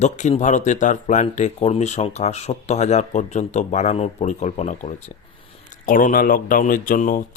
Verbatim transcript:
দক্ষিণ ভারতে তার প্ল্যান্টে কর্মী সংখ্যা সত্তর হাজার পর্যন্ত বাড়ানোর পরিকল্পনা করেছে। করোনা লকডাউনের জন্য